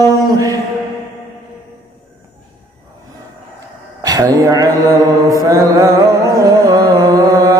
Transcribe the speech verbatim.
حي على الفلاح.